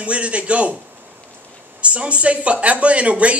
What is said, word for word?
Where do they go? Some say forever in a rage.